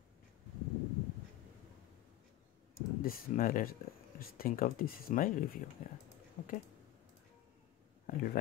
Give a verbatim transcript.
This is my, let's think of this is my review here. Okay, I'll write